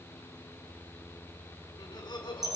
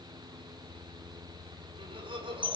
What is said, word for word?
(no speech)